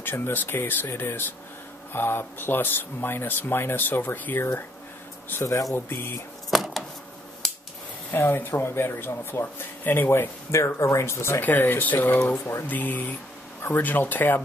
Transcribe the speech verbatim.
In this case it is uh, plus minus minus over here, so that will be, and let me throw my batteries on the floor. Anyway, they're arranged the same way. Okay, so for it. The original tab